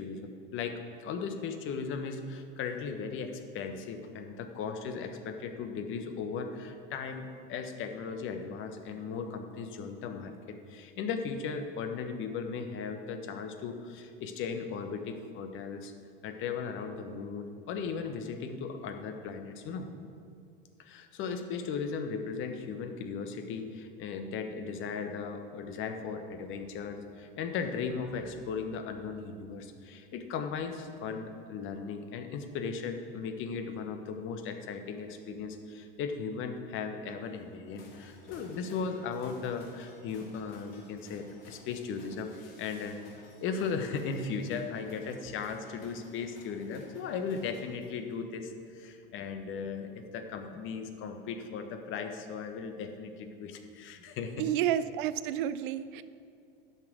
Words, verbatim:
tourism. Like, although space tourism is currently very expensive and the cost is expected to decrease over time as technology advances and more companies join the market. In the future, ordinary people may have the chance to stay in orbiting hotels, uh, travel around the moon, or even visiting to other planets. You know. So space tourism represents human curiosity, uh, that desire the desire for adventures and the dream of exploring the unknown universe. It combines fun, learning, and inspiration, making it one of the most exciting experience that human have ever imagined. So this was about the you uh, we can say space tourism, and uh, if uh, in future I get a chance to do space tourism, so I will definitely do this. And uh, if the companies compete for the price, so I will definitely do it. Yes, absolutely.